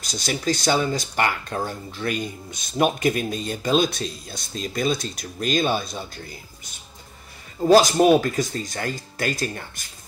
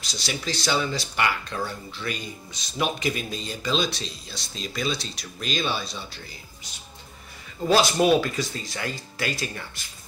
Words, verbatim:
So simply selling us back our own dreams, not giving the ability, yes, the ability to realise our dreams. What's more, because these dating apps